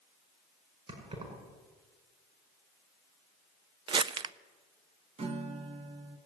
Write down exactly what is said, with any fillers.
(no speech)